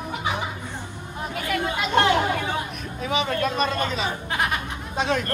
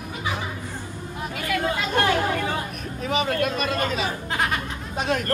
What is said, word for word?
Kasi matagoy. Di ba, nagkakaroon na gina. Tagoy.